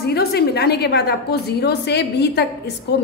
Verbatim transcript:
zero से मिलाने के बाद आपको जीरो से बी तक इसको